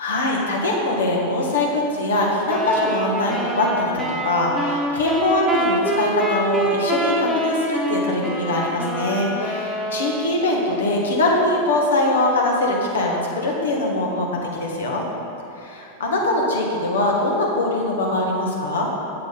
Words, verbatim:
はい、多言語で防災グッズや避難場所の案内を配ったりだとか、警報アプリの使い方を一緒に確認するっていう取り組みがありますね。地域イベントで気軽に防災を話せる機会を作るっていうのも効果的ですよ。あなたの地域にはどんな交流の場がありますか？